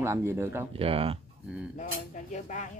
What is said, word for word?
làm gì được đâu. Dạ. Ừ.